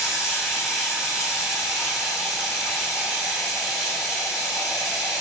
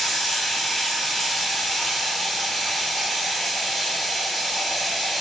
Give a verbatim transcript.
(no speech)